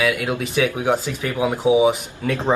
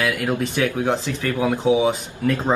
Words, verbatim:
and it'll be sick. We got six people on the course. Nick